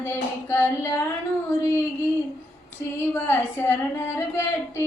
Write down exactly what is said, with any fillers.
ದೇವಿ ಕಲ್ಯಾಣೂರಿಗೆ ಶಿವ ಶರಣರ ಭೇಟಿ